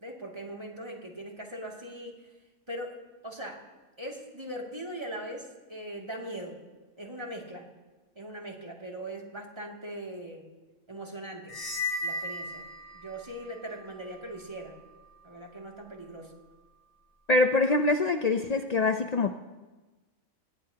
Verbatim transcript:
¿ves? Porque hay momentos en que tienes que hacerlo así, pero, o sea, es divertido y a la vez eh, da miedo. Es una mezcla, es una mezcla, pero es bastante emocionante la experiencia. Yo sí te recomendaría que lo hicieran, la verdad que no es tan peligroso. Pero, por ejemplo, eso de que dices que va así como